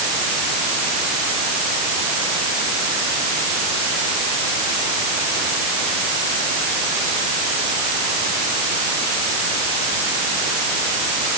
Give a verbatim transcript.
(no speech)